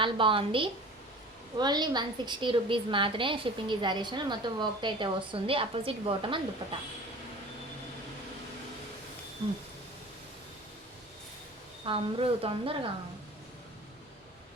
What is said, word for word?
చాలా బాగుంది. Only one sixty rupees మాత్రమే. Shipping is additional. మొత్తం వర్క్ అయితే వస్తుంది. Opposite bottom and dupatta. అమృ తొందరగా